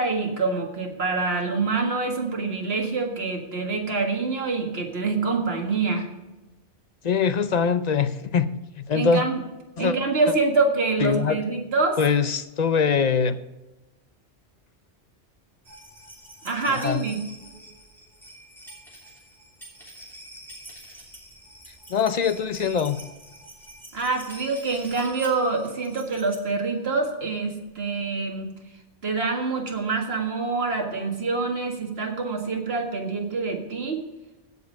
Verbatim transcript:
y como que para el humano es un privilegio que te dé cariño y que te dé compañía. Sí, justamente. En, Entonces, cam- en cambio, siento que los perritos, pues tuve, ajá, ajá. dime. No, sigue tú diciendo. Ah, te digo que en cambio siento que los perritos, este, te dan mucho más amor, atenciones y están como siempre al pendiente de ti.